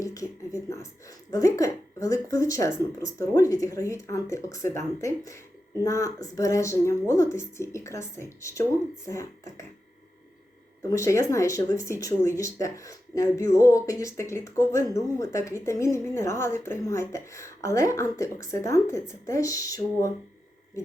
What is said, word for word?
тільки від нас. Велике, велик, величезну просто роль відіграють антиоксиданти на збереження молодості і краси. Що це таке? Тому що я знаю, що ви всі чули, їжте білок, їжте клітковину, так, вітаміни, мінерали приймайте. Але антиоксиданти – це те, що